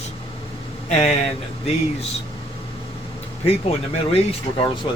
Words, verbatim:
And these people in the Middle East, regardless of